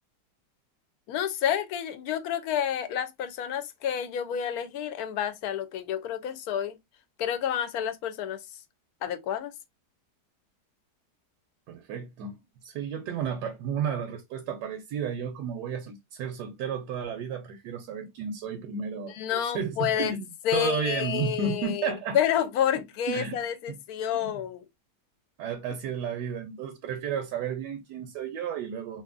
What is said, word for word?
No sé, que yo, yo creo que las personas que yo voy a elegir en base a lo que yo creo que soy, creo que van a ser las personas adecuadas. Perfecto. Sí, yo tengo una, pa- una respuesta parecida. Yo como voy a sol- ser soltero toda la vida, prefiero saber quién soy primero. No Entonces, puede ser. todo bien. Pero ¿por qué esa decisión? A- Así es la vida. Entonces prefiero saber bien quién soy yo y luego